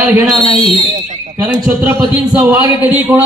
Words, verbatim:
घेणार नाही, कारण छत्रपतींचा वाघ कधी कोणा